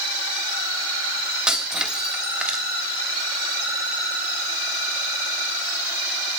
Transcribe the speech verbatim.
(no speech)